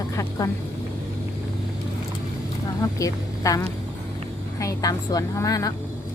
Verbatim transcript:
คักก่อนเราเขาเก็บตามให้ตามสวนเข้ามาเนาะ